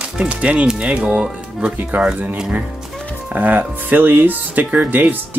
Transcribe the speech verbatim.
I think Denny Nagel rookie cards in here. Uh, Phillies sticker, Dave